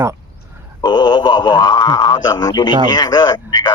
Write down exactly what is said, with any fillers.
โอ้บ่บ่เอาเอาแต่อยู่ดีมีแห้งเด้อ